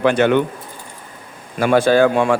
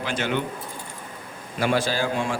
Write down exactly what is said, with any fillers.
Panjalu. Nama saya Muhammad